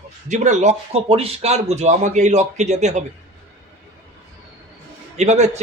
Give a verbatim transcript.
জীবনের লক্ষ্য পরিষ্কার বুঝো, আমাকে এই লক্ষ্যে যেতে হবে। এভাবে